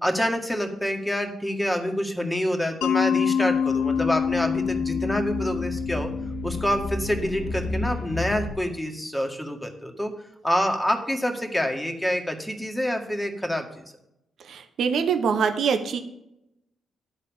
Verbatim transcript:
अचानक से लगता है कि यार ठीक है अभी कुछ नहीं हो रहा है तो मैं रीस्टार्ट करूँ। मतलब आपने अभी तक जितना भी प्रोग्रेस किया हो उसको आप फिर से डिलीट करके ना आप नया कोई चीज़ अ, शुरू करते हो। तो अ, आपके हिसाब से क्या है ये क्या एक अच्छी चीज़ है या फिर एक खराब चीज़ है? नहीं, नहीं, नहीं, बहुत ही अच्छी